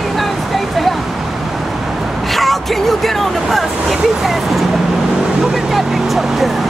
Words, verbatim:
the United States of heaven. How can you get on the bus if he passes you? You get that big truck there.